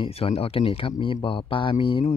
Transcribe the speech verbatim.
สวนออร์แกนิกครับมีบ่อปลามีนู่น